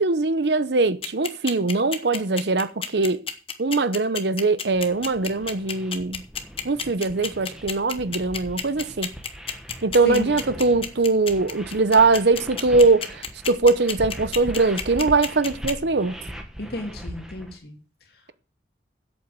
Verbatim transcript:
fiozinho de azeite, um fio, não pode exagerar, porque uma grama de azeite, é, uma grama de, um fio de azeite, eu acho que tem nove gramas, uma coisa assim. Então não adianta tu, tu utilizar azeite se tu, se tu for utilizar em porções grandes, que não vai fazer diferença nenhuma. Entendi, entendi.